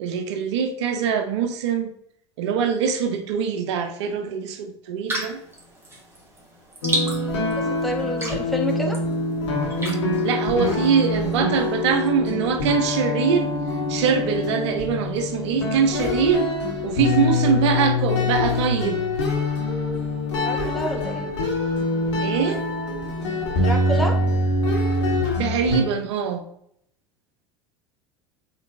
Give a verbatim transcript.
اللي كان ليه كذا موسم، اللي هو الأسود الطويل ده، عارفاه الراجل الأسود الطويل ده؟ قصة طيب ال الفيلم كده؟ لأ هو في البطل بتاعهم إن هو كان شرير، شربل ده تقريبًا والّا اسمه إيه، كان شرير وفي في موسم بقى ك بقى طيب. دراكولا والّا إيه؟ إيه؟ دراكولا؟ تقريبًا آه.